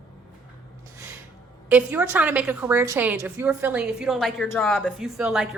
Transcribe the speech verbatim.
If you're trying to make a career change, if you're feeling, if you don't like your job, if you feel like you're